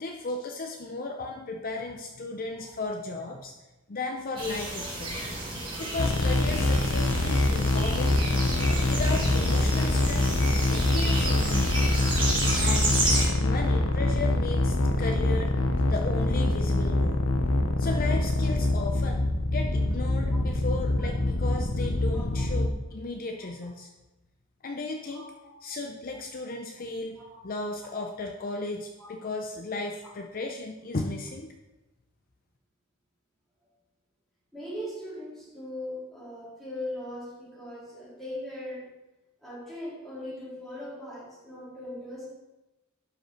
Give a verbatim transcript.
They focuses more on preparing students for jobs than for life itself because career success is rewarding without emotional strength it feels incomplete and money pressure makes career the only visible goal. So life skills often get ignored before like because they don't show immediate results. And do you think should like students feel lost after college because life preparation is missing? Many students do uh, feel lost because uh, they were uh, trained only to follow paths, not to understand